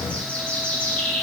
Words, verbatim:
(no speech)